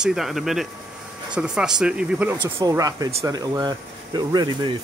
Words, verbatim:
See that in a minute. So the faster, if you put it onto full rapids, then it'll uh, it'll really move.